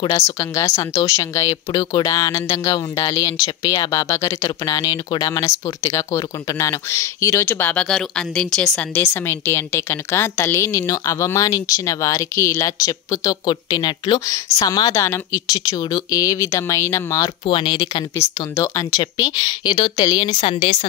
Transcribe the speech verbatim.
కూడా సుఖంగా సంతోషంగా ఎప్పుడూ కూడా ఆనందంగా ఉండాలి అని చెప్పి ఆ బాబాగారి తరపున నేను కూడా మనస్ఫూర్తిగా కోరుకుంటున్నాను. ఈరోజు బాబాగారు అందించే సందేశం ఏంటి అంటే కనుక, తల్లి నిన్ను అవమానించిన వారికి ఇలా చెప్పుతో కొట్టినట్లు సమాధానం ఇచ్చి చూడు, ఏ విధమైన మార్పు అనేది కనిపిస్తుందో అని చెప్పి ఏదో తెలియని సందేశం